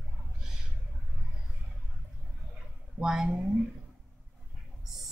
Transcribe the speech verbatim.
one